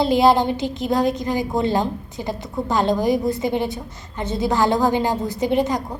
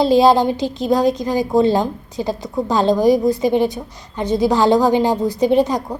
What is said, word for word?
Layer আমি ঠিক কীভাবে কীভাবে করলাম সেটা তো খুব ভালোভাবেই বুঝতে পেরেছো। আর যদি ভালোভাবে না বুঝতে পেরে থাকো